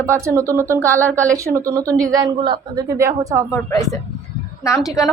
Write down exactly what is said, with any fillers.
পাচ্ছেন নতুন নতুন কালার কালেকশন, নতুন নতুন ডিজাইনগুলো আপনাদেরকে দেওয়া হচ্ছে অফার প্রাইসে। নাম ঠিকানা